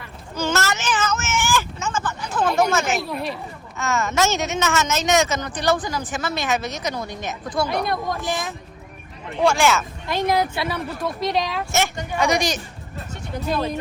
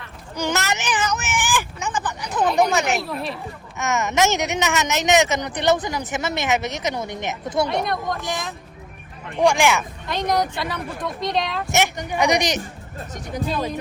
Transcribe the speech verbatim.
माले हावे नंग फजन थोंदो माले आ नंगी दे नहान आइने कनो तिलौ सनम सेममे हाइबगी कनो निने कुथोंदो आइने ओटले ओटले आइने चनम पुथोक पिरे ए अदुदी